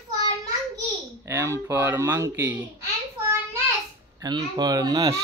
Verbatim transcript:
for monkey. M for monkey. N for nest. N for nest.